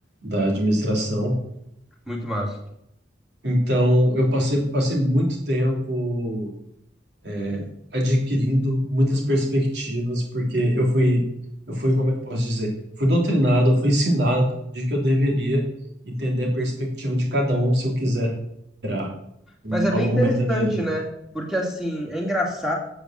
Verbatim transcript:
da administração. Muito massa. Então, eu passei, passei muito tempo é, adquirindo muitas perspectivas, porque eu fui, eu fui, como é que eu posso dizer? Fui doutrinado, fui ensinado de que eu deveria entender a perspectiva de cada um se eu quiser liderar Mas é bem alguma interessante, empresa. né? Porque assim, é engraçado.